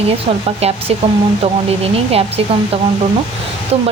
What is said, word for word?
ಹಾಗೆ ಸ್ವಲ್ಪ ಕ್ಯಾಪ್ಸಿಕಮ್ ತೊಗೊಂಡಿದ್ದೀನಿ. ಕ್ಯಾಪ್ಸಿಕಮ್ ತೊಗೊಂಡ್ರು ತುಂಬ